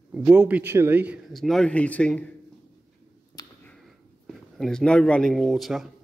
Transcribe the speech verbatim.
It will be chilly, there's no heating and there's no running water.